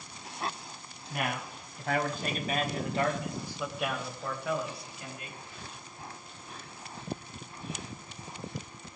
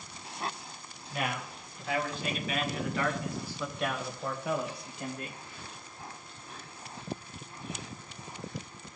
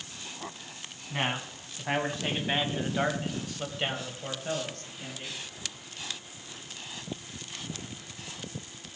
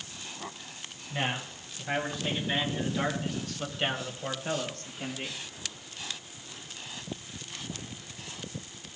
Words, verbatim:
Now, if I were to take advantage of the darkness and slip down to the poor fellows, can they...